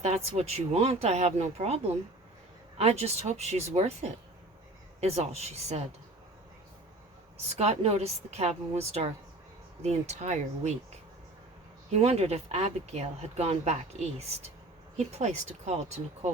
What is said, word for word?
that's what you want, I have no problem. I just hope she's worth it, is all she said. Scott noticed the cabin was dark the entire week. He wondered if Abigail had gone back east. He placed a call to Nicole.